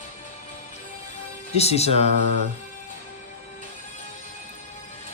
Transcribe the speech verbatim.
This is a